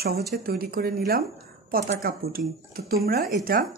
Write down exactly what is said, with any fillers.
সহজে তৈরি করে নিলাম পতাকা পুডিং। তো তোমরা এটা